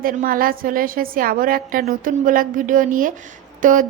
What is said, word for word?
আমাদের মালা চলে এসেছি আবারও একটা নতুন ব্লগ ভিডিও নিয়ে। তো